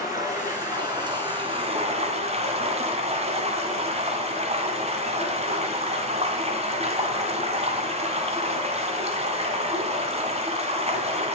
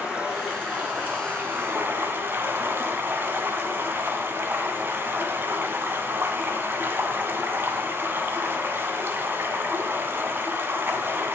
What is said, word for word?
(no speech)